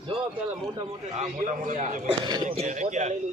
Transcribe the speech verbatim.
જો પેલા મોટા મોટા આ મોટા મોટા